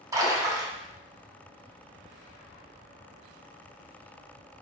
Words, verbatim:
(no speech)